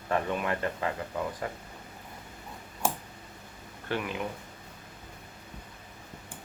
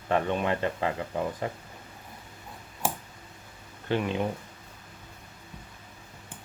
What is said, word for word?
ตัดลงมาจากปากกระเป๋าสักครึ่งนิ้ว